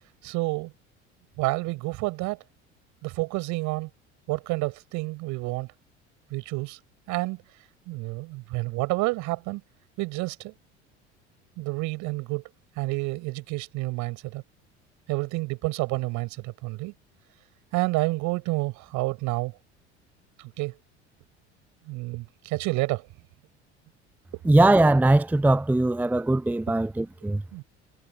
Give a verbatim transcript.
So while we go for that, the focusing on what kind of thing we want, we choose, and uh, when whatever happen, we just the read and good and uh, education your mind setup. Everything depends upon your mind setup only. And I'm going to out now. Okay. Mm, catch you later. Yeah, yeah, nice to talk to you. Have a good day. Bye. Take care.